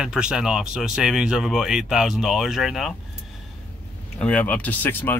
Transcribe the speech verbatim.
ten percent off, so savings of about eight thousand dollars right now. And we have up to six months